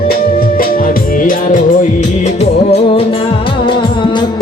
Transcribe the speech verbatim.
আমি আর হইব না।